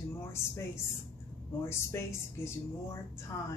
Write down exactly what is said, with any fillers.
More space. More space gives you more time.